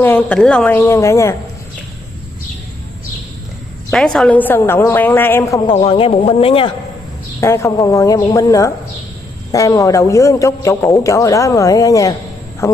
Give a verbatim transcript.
Tỉnh Long An nha cả nhà. Bán sau lưng sân Động Long An. Nay em không còn ngồi nghe bụng binh nữa nha. Nay không còn ngồi nghe bụng binh nữa. Nay em ngồi đầu dưới một chút, chỗ cũ chỗ rồi đó em ngồi cả nhà.